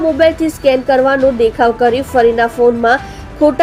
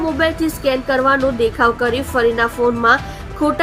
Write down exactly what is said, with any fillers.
મોબાઈલથી સ્કેન કરવાનો દેખાવ કરી ફરીના ફોનમાં ખોટા